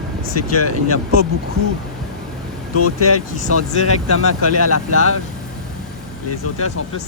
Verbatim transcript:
c'est qu'il n'y a pas beaucoup d'hôtels qui sont directement collés à la plage. Les hôtels sont plus